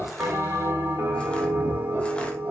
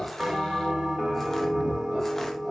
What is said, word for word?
(no speech)